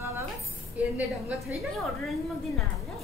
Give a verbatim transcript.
ఏందే దొంగ छैन नि होटल में दिन हाल्ने